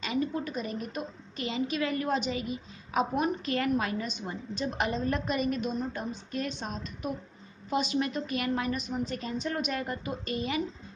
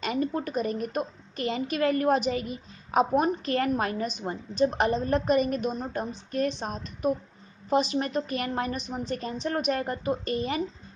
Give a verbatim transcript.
N put करेंगे तो के एन की वैल्यू आ जाएगी अपॉन के एन माइनस वन। जब अलग अलग करेंगे दोनों टर्म्स के साथ तो फर्स्ट में तो के एन माइनस वन से कैंसिल हो जाएगा, तो ए एन